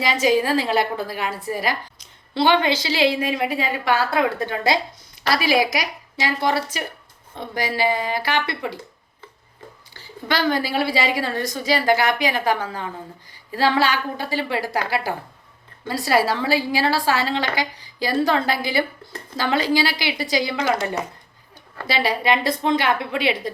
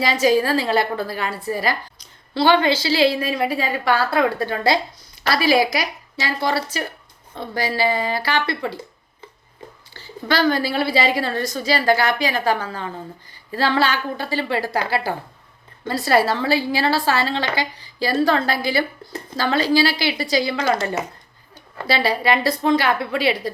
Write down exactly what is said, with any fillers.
ഞാൻ ചെയ്യുന്നത് നിങ്ങളെ കൊണ്ടൊന്ന് കാണിച്ചു തരാം. മുഖം ഫേഷ്യൽ ചെയ്യുന്നതിന് വേണ്ടി ഞാനൊരു പാത്രം എടുത്തിട്ടുണ്ട്. അതിലേക്ക് ഞാൻ കുറച്ച് പിന്നെ കാപ്പിപ്പൊടി, ഇപ്പം നിങ്ങൾ വിചാരിക്കുന്നുണ്ട് ഒരു സുജ എന്താ കാപ്പി അനത്താൻ വന്നതാണോ എന്ന്. ഇത് നമ്മൾ ആ കൂട്ടത്തിലും പെടുത്താം കേട്ടോ, മനസ്സിലായി. നമ്മൾ ഇങ്ങനെയുള്ള സാധനങ്ങളൊക്കെ എന്തുണ്ടെങ്കിലും നമ്മൾ ഇങ്ങനെയൊക്കെ ഇട്ട് ചെയ്യുമ്പോഴുണ്ടല്ലോ. ഇതണ്ടേ രണ്ട് സ്പൂൺ കാപ്പിപ്പൊടി എടുത്തിട്ട്